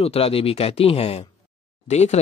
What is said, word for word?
उत्तरा देवी कहती हैं, देख